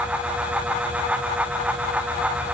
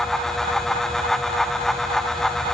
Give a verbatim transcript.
(no speech)